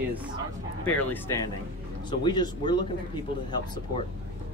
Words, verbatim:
is barely standing. So we just, we're looking for people to help support